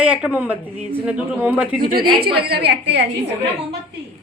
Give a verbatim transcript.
একটা মোমবাতি দিয়েছি না দুটো মোমবাতি দিয়েছি আমি একটাই জানি মোমবাতি